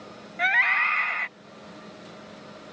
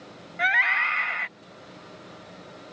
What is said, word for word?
(no speech)